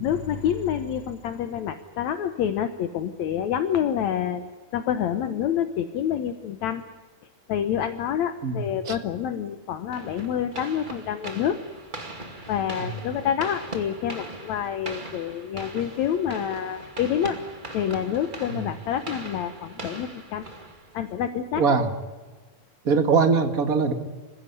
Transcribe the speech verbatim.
Nước nó chiếm bao nhiêu phần trăm trên bề mặt trái đất thì nó sẽ cũng sẽ giống như là trong cơ thể mình, nước nó sẽ chiếm bao nhiêu phần trăm. Thì như anh nói đó, thì cơ thể mình khoảng bảy mươi đến tám mươi phần trăm là nước. Và đối với trái đất thì theo một vài sự nhà nghiên cứu mà uy tín đó, thì là nước trên bề mặt trái đất mình là khoảng bảy mươi phần trăm. Anh trả lời chính xác. Wow. Đấy là câu anh nha, câu trả lời đúng.